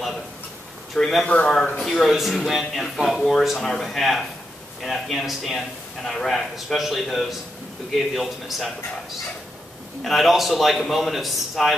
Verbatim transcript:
eleven. To remember our heroes who went and fought wars on our behalf in Afghanistan and Iraq, especially those who gave the ultimate sacrifice. And I'd also like a moment of silence